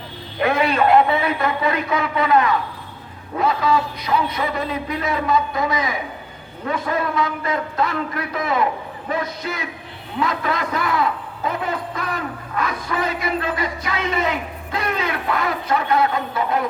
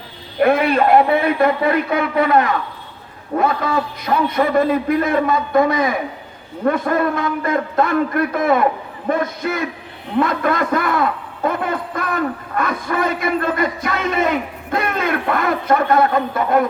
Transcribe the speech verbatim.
এই অবৈধ পরিকল্পনা ওয়াকফ সংশোধনী বিলের মাধ্যমে মুসলমানদের দানকৃত মসজিদ, মাদ্রাসা, অবস্থান, আশ্রয় কেন্দ্রকে চাইলেই দিল্লির ভারত সরকার এখন দখল